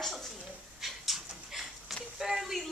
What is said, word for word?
special to you. You barely